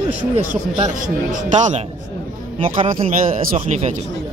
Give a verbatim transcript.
شويه السوق نطالع شويه طالع مقارنه مع الاسواق اللي فاتوا.